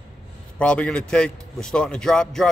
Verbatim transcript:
It's probably going to take, we're starting to drop, drop.